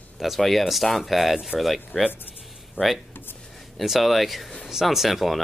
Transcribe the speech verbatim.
That's why you have a stomp pad for like grip, right? And so like, sounds simple enough.